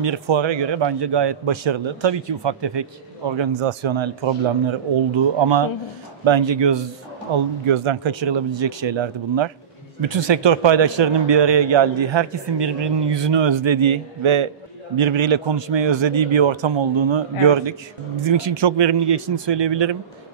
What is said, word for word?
Bir fuara göre bence gayet başarılı. Tabii ki ufak tefek organizasyonel problemler oldu ama bence göz gözden kaçırılabilecek şeylerdi bunlar. Bütün sektör paydaşlarının bir araya geldiği, herkesin birbirinin yüzünü özlediği ve birbiriyle konuşmayı özlediği bir ortam olduğunu evet. gördük. Bizim için çok verimli geçtiğini söyleyebilirim.